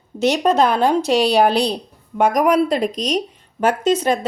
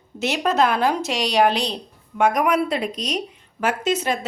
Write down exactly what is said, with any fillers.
దీపదానం చేయాలి. భగవంతుడికి భక్తి శ్రద్ధ